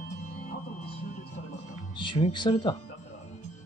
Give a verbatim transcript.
襲撃された。